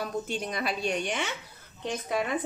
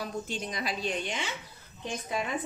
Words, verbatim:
putih dengan Halia ya. Okey, sekarang